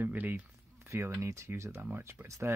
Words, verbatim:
didn't really feel the need to use it that much, but it's there.